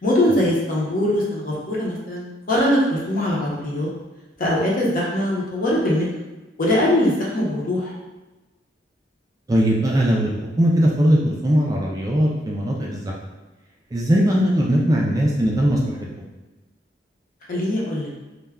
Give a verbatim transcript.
مدن زي اسطنبول وسنغافورة مثلا فرضت رسوم على العربيات في أوقات الزحمة وطورت المترو، وده قلل الزحمة بوضوح. طيب بقى لو الحكومة كده فرضت رسوم على العربيات في مناطق الزحمة، إزاي بقى نقدر نقنع الناس إن ده لمصلحتهم؟ خليني أقولك،